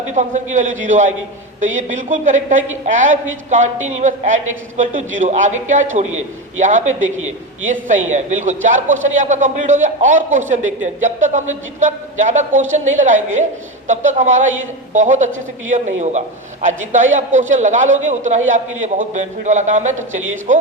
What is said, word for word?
की फंक्शन की value zero आएगी। तो ये बिल्कुल करेक्ट है कि F is continuous eight x equal to zero. आगे क्या छोड़िए, यहाँ पे देखिए ये सही है बिल्कुल। चार क्वेश्चन ही आपका कंप्लीट हो गया। और क्वेश्चन देखते हैं। जब तक हम लोग जितना ज्यादा क्वेश्चन नहीं लगाएंगे तब तक हमारा ये बहुत अच्छे से क्लियर नहीं होगा। और जितना ही आप क्वेश्चन लगा लोगे उतना ही आपके लिए बहुत बेनिफिट वाला काम है। तो चलिए इसको